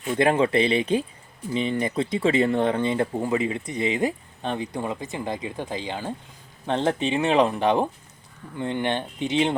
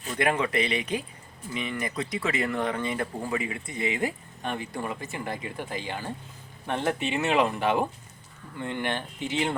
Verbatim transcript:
ഉതിരംകൊട്ടയിലേക്ക് പിന്നെ കുറ്റിക്കൊടി എന്ന് പറഞ്ഞതിൻ്റെ പൂമ്പൊടി എടുത്ത് ചെയ്ത് ആ വിത്ത് മുളപ്പിച്ച് ഉണ്ടാക്കിയെടുത്ത തൈയാണ്. നല്ല തിരിനീളം ഉണ്ടാവും. പിന്നെ തിരിയിൽ